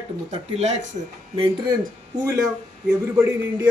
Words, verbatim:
thirty lakhs maintenance. Who will have? Everybody in India